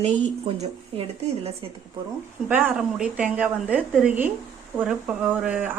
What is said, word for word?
நெய் கொஞ்சம் எடுத்து இதில் சேர்த்துக்க போகிறோம். இப்போ அரை மூடி தேங்காய் வந்து திருகி ஒரு ஒரு